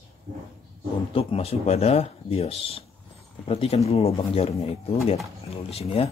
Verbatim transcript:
untuk masuk pada BIOS. Perhatikan dulu lubang jarumnya itu, lihat dulu di sini ya.